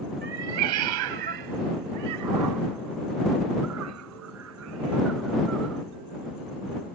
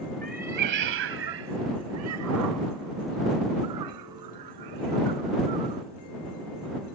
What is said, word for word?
(no speech)